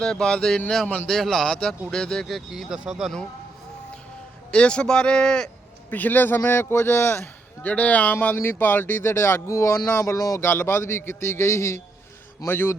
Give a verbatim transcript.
ਤੇ ਬਾਅਦ ਇੰਨੇ ਮੰਦੇ ਹਾਲਾਤ ਆ ਕੂੜੇ ਦੇ ਕਿ ਕੀ ਦੱਸਾਂ ਤੁਹਾਨੂੰ। ਇਸ ਬਾਰੇ ਪਿਛਲੇ ਸਮੇਂ ਕੁਝ ਜਿਹੜੇ ਆਮ ਆਦਮੀ ਪਾਰਟੀ ਦੇ ਜਿਹੜੇ ਆਗੂ ਆ ਉਹਨਾਂ ਵੱਲੋਂ ਗੱਲਬਾਤ ਵੀ ਕੀਤੀ ਗਈ ਸੀ। ਮੌਜੂਦਾ